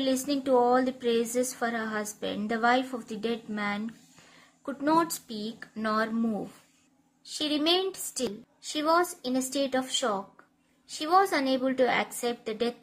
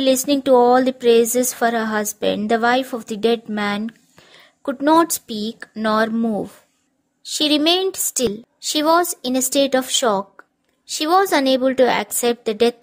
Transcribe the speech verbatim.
listening to all the praises for her husband, the wife of the dead man could not speak nor move. She remained still. She was in a state of shock. She was unable to accept the death